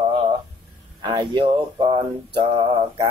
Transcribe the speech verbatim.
ayo konco